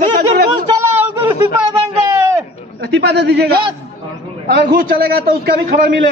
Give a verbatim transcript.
घूस चलाओ तो इस्तीफा देंगे, इस्तीफा दे दीजिएगा। अगर घूस चलेगा तो उसका भी खबर मिलेगा।